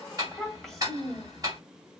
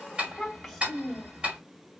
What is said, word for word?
Puppy